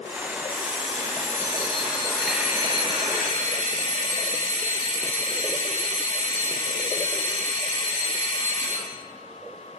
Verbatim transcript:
(no speech)